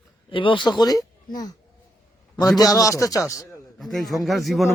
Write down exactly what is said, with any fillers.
এই ব্যবস্থা করি না, মানে তুই আরো আসতে চাস এই সংসার জীবন